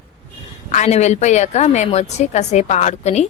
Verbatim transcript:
ఆయన వెళ్ళిపోయాక మేము వచ్చి కాసేపు ఆడుకుని